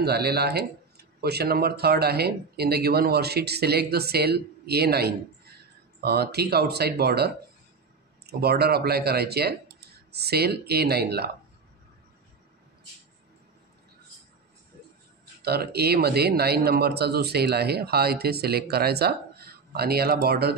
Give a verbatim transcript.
झालेला आहे। Question number third आहे, in the given worksheet select the sale A nine, thick outside border, border apply करायची आहे sale ए नाइनला। तर ए मध्ये नाइन नंबरचा जो सेल आहे हा इथे सिलेक्ट करायचा आणि याला बॉर्डर